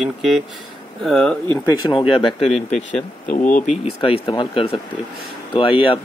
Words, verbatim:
इनके इन्फेक्शन हो गया, बैक्टीरियल इन्फेक्शन, तो वो भी इसका इस्तेमाल कर सकते हैं। तो आइए आप